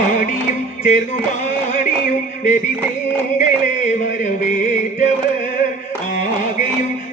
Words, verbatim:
പാടിയും ചേർന്നു പാടിയും നബി തിങ്കളെ വരവേറ്റവർ ആകെയും